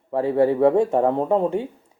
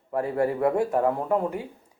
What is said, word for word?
পারিবারিকভাবে তারা মোটামুটি